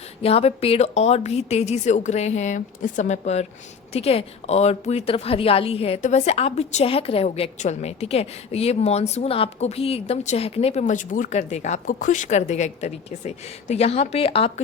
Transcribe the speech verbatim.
यहाँ पे पेड़ और भी तेज़ी से उग रहे हैं इस समय पर, ठीक है, और पूरी तरफ हरियाली है। तो वैसे आप भी चहक रहे होगे एक्चुअल में, ठीक है। ये मॉनसून आपको भी एकदम चहकने पे मजबूर कर देगा, आपको खुश कर देगा एक तरीके से। तो यहाँ पे आप